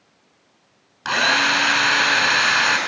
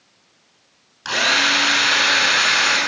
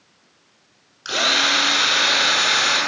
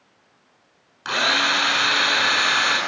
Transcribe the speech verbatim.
(no speech)